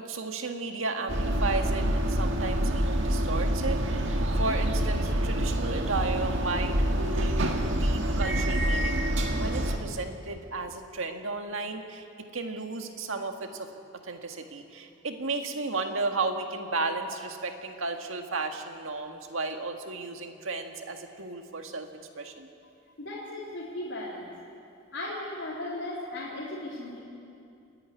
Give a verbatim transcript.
social media amplifies it and sometimes even distorts it. For instance, the traditional attire might hold deep cultural meaning. When it's presented as a trend online, it can lose some of its authenticity. It makes me wonder how we can balance respecting cultural fashion norms while also using trends as a tool for self expression. That's a tricky balance. I think awareness and education